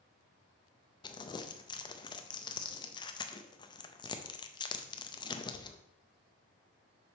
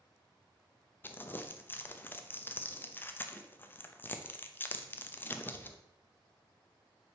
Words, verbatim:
(no speech)